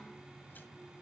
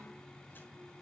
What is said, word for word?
(no speech)